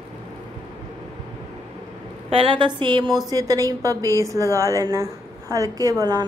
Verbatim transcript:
पहला तो सेम उस तरह ही आप बेस लगा लेना हल्के वाला